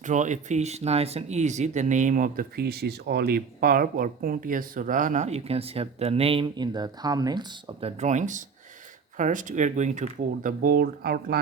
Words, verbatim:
Draw a fish nice and easy. The name of the fish is olive barb or Pontius sorana. You can have the name in the thumbnails of the drawings. First, we are going to pour the bold outline